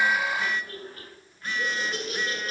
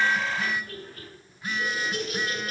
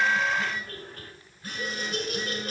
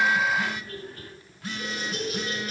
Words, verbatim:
(no speech)